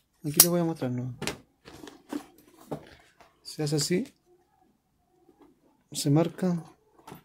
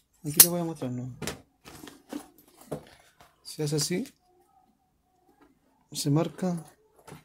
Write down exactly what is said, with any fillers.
Aquí les voy a mostrar, ¿no? Se hace así, se marca